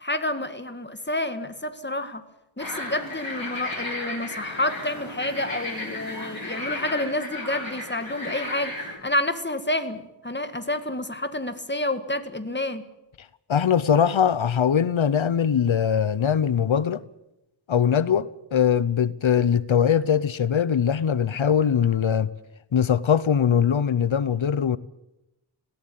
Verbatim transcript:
حاجة م- يعني مأساة مأساة بصراحة. نفسي بجد المنا- المصحات تعمل حاجة أو يعملوا حاجة للناس دي بجد، يساعدوهم بأي حاجة. أنا عن نفسي هساهم أنا هساهم في المصحات النفسية وبتاعة الإدمان. احنا بصراحة حاولنا نعمل آه، نعمل مبادرة او ندوة آه، بت... للتوعية بتاعت الشباب، اللي احنا بنحاول آه، نثقفهم ونقول لهم ان ده مضر.